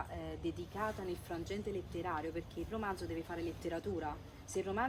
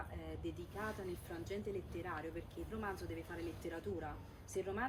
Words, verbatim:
eh, dedicata nel frangente letterario, perché il romanzo deve fare letteratura. Se il romanzo